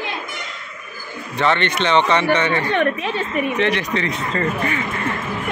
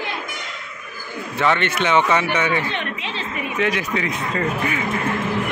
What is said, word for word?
ಜಾರ್ವಿಸ್ಲ ಒಕಾಂತಾರೆ ತೇಜಸ್ತಿರಿ